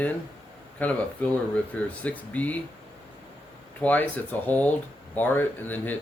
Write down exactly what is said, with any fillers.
Kind of a filler riff here. six B twice, it's a hold, bar it, and then hit